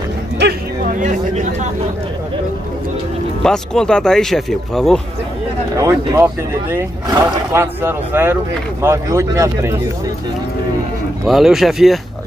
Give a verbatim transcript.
Passa o contato aí, chefe, por favor. É oito nove D D D nove quatro zero zero nove oito seis três. Valeu, chefia.